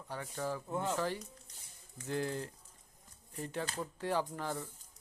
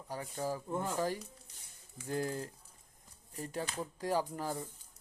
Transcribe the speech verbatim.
আরেকটা বিষয় যে এইটা করতে আপনার